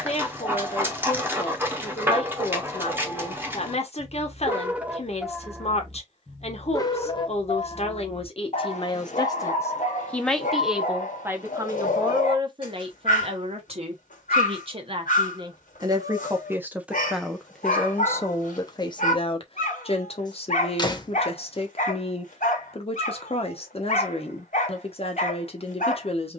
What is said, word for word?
Therefore about four o'clock, and delightful autumn afternoon, that Mr Gilfillan commenced his march, in hopes, although Stirling was eighteen miles distant, he might be able, by becoming a borrower of the night for an hour or two, to reach it that evening. And every copyist of the crowd, with his own soul that faced endowed, gentle, severe, majestic, mean, but which was Christ, the Nazarene, of exaggerated individualism.